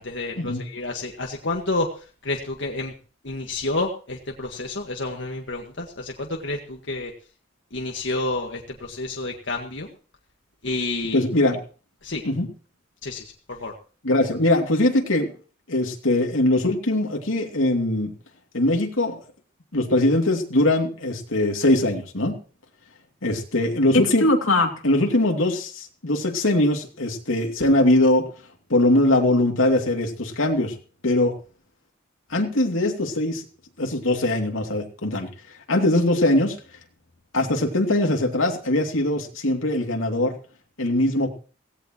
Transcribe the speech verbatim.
antes de proseguir, ¿hace, ¿hace cuánto crees tú que em- inició este proceso? Esa es una de mis preguntas. ¿Hace cuánto crees tú que inició este proceso de cambio? Y Pues mira, sí, ujú, sí, sí, sí, por favor. gracias. Mira, pues fíjate que este, en los últimos, aquí en, en México, los presidentes duran este, seis años, ¿no? Este, en los It's two últimos, o'clock. en los últimos dos, dos sexenios este, se han habido por lo menos la voluntad de hacer estos cambios, pero antes de estos seis, esos doce años, vamos a contarle, antes de esos doce años, hasta setenta años hacia atrás, había sido siempre el ganador el mismo